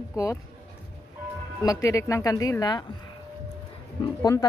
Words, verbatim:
Magtirik ng kandila. Punta